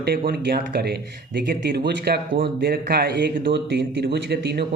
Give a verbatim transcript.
छोटे कोण ज्ञात करें। देखिए त्रिभुज का कोण दे रखा है एक दो तीन, त्रिभुज के तीनों